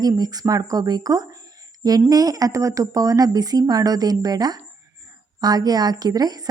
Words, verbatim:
Mix ಮಾಡ್ಕೋಬೇಕು. ಎಣ್ಣೆ ಅಥವಾ ತುಪ್ಪವನ್ನು ಬಿಸಿ ಮಾಡೋದೇನು ಬೇಡ, ಹಾಗೆ ಹಾಕಿದರೆ